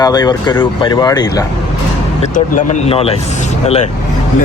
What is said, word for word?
അല്ലാതെ ഇവർക്കൊരു പരിപാടിയില്ല. വിത്തൗട്ട് ലെമൺ നോ ലൈഫ് അല്ലേ?